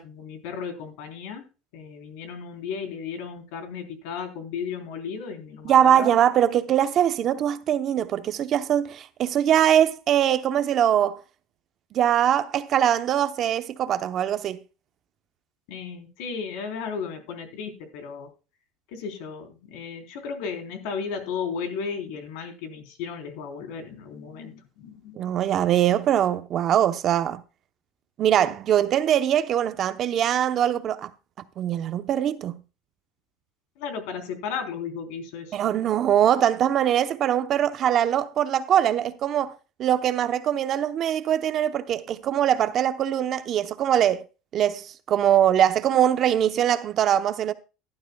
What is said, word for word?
como mi perro de compañía. Eh, vinieron un día y le dieron carne picada con vidrio molido y me lo Ya va, ya mataron. va, pero ¿qué clase de vecino tú has tenido? Porque eso ya son, eso ya es, eh, ¿cómo decirlo? Ya escalando a ser psicópatas o algo así. Eh, sí, es algo que me pone triste, pero qué sé yo. Eh, yo creo que en esta vida todo vuelve y el mal que me hicieron les va a volver en algún momento. No, ya veo, pero wow, o sea, mira, yo entendería que, bueno, estaban peleando o algo, pero a- apuñalar a un perrito. Claro, para separarlos dijo que hizo eso. Pero no, tantas maneras de separar a un perro, jalarlo por la cola. Es es como lo que más recomiendan los médicos veterinarios porque es como la parte de la columna y eso como le, les, como le hace como un reinicio en la computadora, vamos a hacerlo.